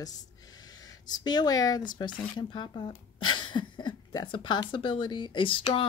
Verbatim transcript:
Just, just be aware this person can pop up. That's a possibility. A strong